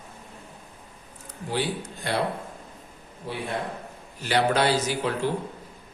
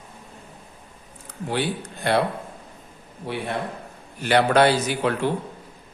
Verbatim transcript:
we have we have lambda is equal to